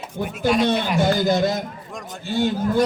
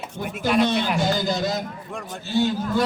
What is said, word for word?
ಉತ್ತಮ ಪಾಲುದಾರ. ಈ